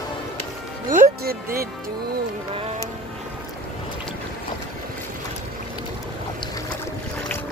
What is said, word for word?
What did they do, man?